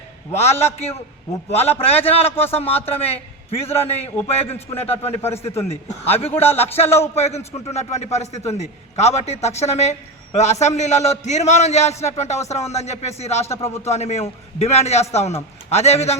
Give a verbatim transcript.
వాళ్ళకి వాళ్ళ ప్రయోజనాల కోసం మాత్రమే ఫీజులని ఉపయోగించుకునేటటువంటి పరిస్థితి ఉంది. అవి కూడా లక్షల్లో ఉపయోగించుకుంటున్నటువంటి పరిస్థితి ఉంది. కాబట్టి తక్షణమే అసెంబ్లీలలో తీర్మానం చేయాల్సినటువంటి అవసరం ఉందని చెప్పేసి రాష్ట్ర ప్రభుత్వాన్ని మేము డిమాండ్ చేస్తూ ఉన్నాం. అదేవిధంగా